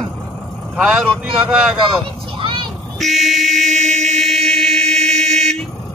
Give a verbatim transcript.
खाया रोटी ना खाया कर।